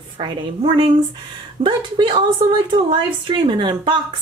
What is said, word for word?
Friday mornings, but we also like to live stream and unbox